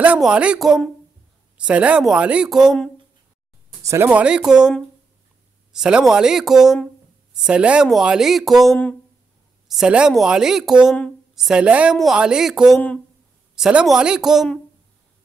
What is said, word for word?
السلام عليكم. سلام عليكم. سلام عليكم. سلام عليكم. سلام عليكم. سلام عليكم. سلام عليكم. سلام عليكم.